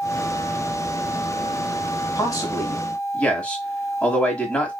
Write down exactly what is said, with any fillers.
Possibly, yes, although I did not